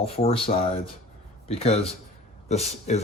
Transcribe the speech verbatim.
all four sides, because this is